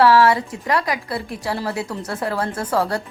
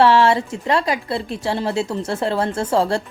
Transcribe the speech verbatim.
नमस्कार, चित्रा काटकर किचनमध्ये तुमचं सर्वांचं स्वागत